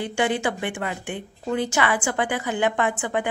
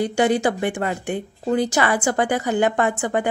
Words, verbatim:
तरी तब्येत वाढते. कुणी चार चपात्या खाल्ल्या, पाच चपात्या